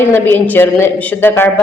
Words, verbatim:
നബിയും ചേർന്ന് വിശുദ്ധ കഅബ